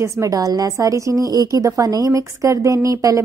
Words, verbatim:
इसमें डालना है। सारी चीनी एक ही दफा नहीं मिक्स कर देनी, पहले